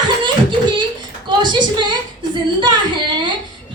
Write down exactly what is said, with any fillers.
की कोशिश में जिंदा है।